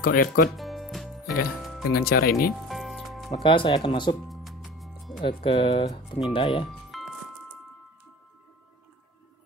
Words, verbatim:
Q R code ya dengan cara ini. Maka saya akan masuk ke pemindah ya.